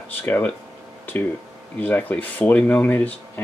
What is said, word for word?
scale it to exactly forty millimeters